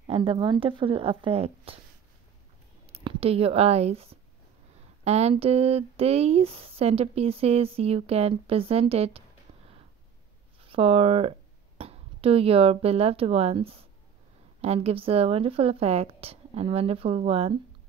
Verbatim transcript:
and the wonderful effect to your eyes. And uh, these centerpieces you can present it for to your beloved ones and gives a wonderful effect and wonderful one.